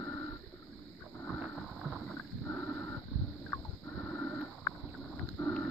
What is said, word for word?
(no speech)